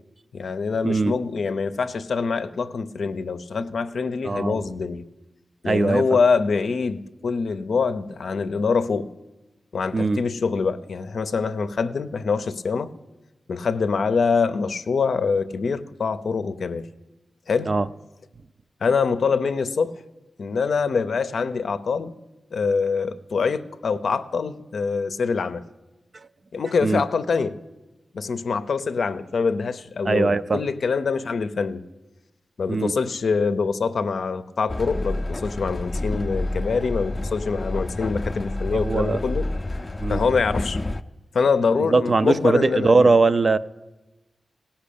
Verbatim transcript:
يعني انا مش امم. مج... يعني ما ينفعش اشتغل معاه اطلاقا فريندلي، لو اشتغلت معاه فريندلي اه. هيبوظ الدنيا. لان ايوه ايوه فاهم. هو بعيد كل البعد عن الاداره فوق وعن ترتيب امم. الشغل بقى. يعني احنا مثلا احنا بنخدم، احنا ورشه صيانه بنخدم على مشروع آه، كبير قطاع طرق وكباري. حلو. اه. انا مطالب مني الصبح ان انا ما يبقاش عندي اعطال آه، تعيق او تعطل آه، سير العمل. يعني ممكن يبقى في امم. اعطال تانية بس مش معطله سير العمل، فما بديهاش ايوه اولويه. ايوه فاهم. كل الكلام ده مش عند الفني، ما امم. بيتواصلش ببساطه مع قطاع الطرق، ما بيتواصلش مع مهندسين الكباري، ما بيتواصلش مع مهندسين المكاتب الفنيه والكلام ده هو. كله. فهو امم. ما يعرفش. فانا ضروري بالظبط، ما عندوش مجبر ان مبادئ انا اداره ولا